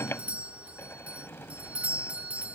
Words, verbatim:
(no speech)